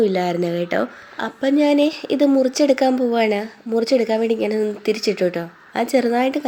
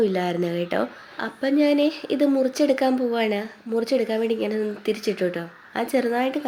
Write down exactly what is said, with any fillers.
ഇല്ലായിരുന്നു കേട്ടോ. അപ്പം ഞാൻ ഇത് മുറിച്ചെടുക്കാൻ പോവാണ്. മുറിച്ചെടുക്കാൻ വേണ്ടി ഞാൻ തിരിച്ചിട്ടു കേട്ടോ. ആ ചെറുതായിട്ട്